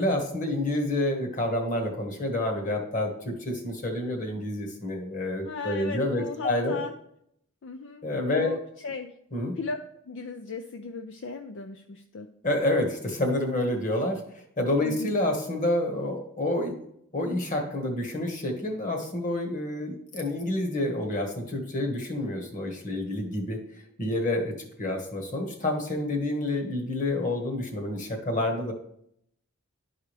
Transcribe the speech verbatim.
Aslında İngilizce kavramlarla konuşmaya devam ediyor. Hatta Türkçesini söylemiyor da İngilizcesini, eee, Ha, evet, söylüyor vs. bu hatta Hı hı. Eee, ve Bu şey, Hı hı. pilot İngilizcesi gibi bir şeye mi dönüşmüştü? E evet, işte, sanırım öyle diyorlar. Ya, Hı hı. dolayısıyla aslında o o o iş hakkında düşünüş şeklin aslında o, eee, yani, İngilizce oluyor aslında. Türkçeyi düşünmüyorsun o işle ilgili gibi bir yere çıkıyor aslında sonuç. Tam senin dediğinle ilgili olduğunu düşünüyorum. Hani, şakalarda da